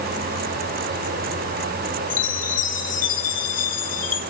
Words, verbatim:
(no speech)